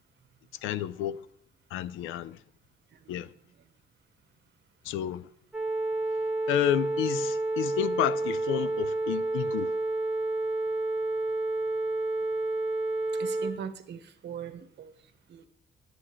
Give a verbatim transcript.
It's kind of work hand in hand. Yeah. So um is is impact a form of e- ego? Is impact a form of ego?